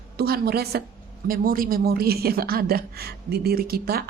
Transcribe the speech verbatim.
Tuhan mereset memori-memori yang ada di diri kita